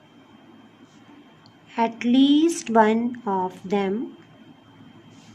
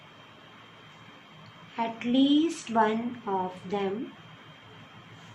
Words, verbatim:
At least one of them